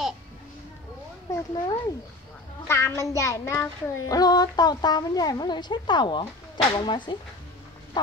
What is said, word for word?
เปิดเลยตามันใหญ่มากเลยอ๋อเต่าตามันใหญ่มากเลยใช่เต่าเหรอจับออกมาสิ